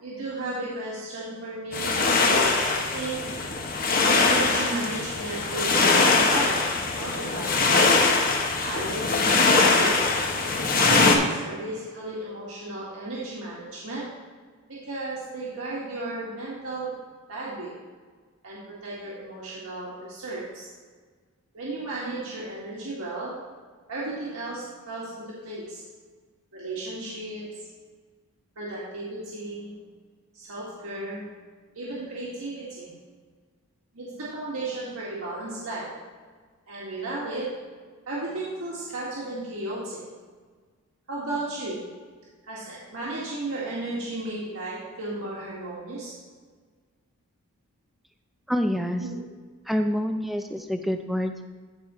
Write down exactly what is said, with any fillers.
You do have the question for me. I think information management are basically emotional energy management because they guard your mental bandwidth and protect your emotional reserves. When you manage your energy well, everything else falls into place: relationships, productivity, self care, even creativity. It's the foundation for a balanced life, and without it, everything feels scattered and chaotic. How about you? Has managing your energy made life feel more harmonious? Oh, yes. Harmonious is a good word.